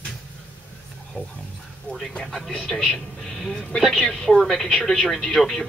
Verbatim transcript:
Boarding at this station. We thank you for making sure that you're indeed occupied.